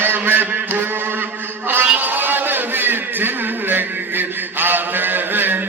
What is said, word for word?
എപ്പോൾ ആലപിച്ചില്ലെങ്കിൽ അത്